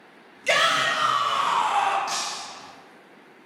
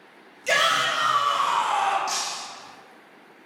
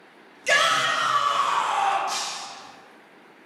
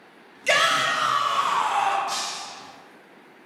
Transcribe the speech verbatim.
(no speech)